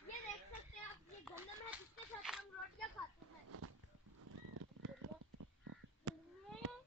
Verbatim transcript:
ये देख सकते हैं आप, ये गंदम है जिसके साथ हम रोटियां खाते हैं।